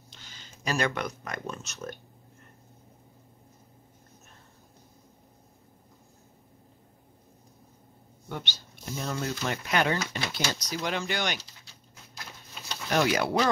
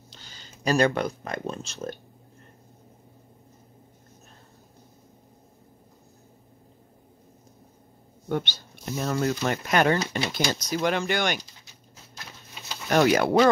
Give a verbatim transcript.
And they're both by Wunschlet. Whoops, I now moved my pattern and I can't see what I'm doing. Oh yeah, we're